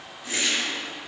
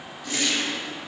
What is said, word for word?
(no speech)